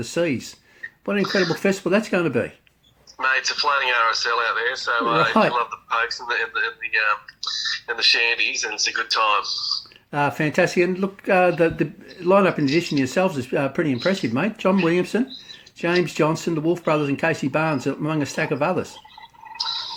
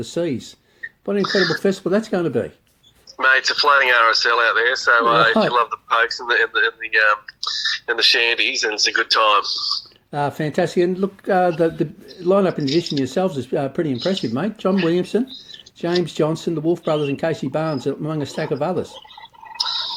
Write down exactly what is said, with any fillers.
the seas. What an incredible festival that's going to be. Mate, it's a floating R S L out there, so uh, right. if you love the pokes and the, and the, and the, um, and the shanties, and it's a good time. Uh, fantastic. And look, uh, the, the line-up in addition to yourselves is uh, pretty impressive, mate. John Williamson, James Johnson, the Wolf Brothers and Casey Barnes, among a stack of others.